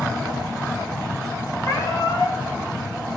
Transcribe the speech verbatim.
(no speech)